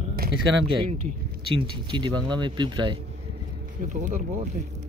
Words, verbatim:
इसका नाम क्या है? चींटी। चींटी चींटी बांग्ला में पिपरा है। ये तो उधर बहुत है।